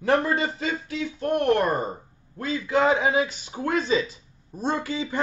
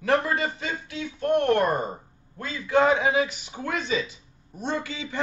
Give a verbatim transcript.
Number to fifty-four, we've got an exquisite rookie